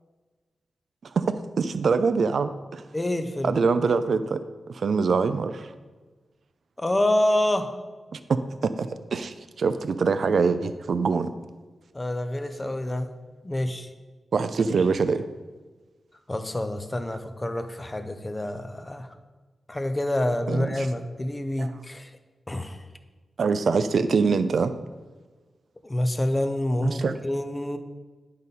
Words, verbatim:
مش الدرجة دي يا عم. ايه الفيلم عادل ده؟ إمام طلع في إيه طيب؟ فيلم زهايمر. اه. شفت جبت لك حاجة إيه في الجون. آه، ده غلس قوي ده. ماشي. واحد صفر يا باشا ده. خلصانة، استنى افكر لك في حاجة كده. حاجة كده بمقامك تليق بيك. عايز عايز تقتلني أنت ها؟ مثلا ممكن.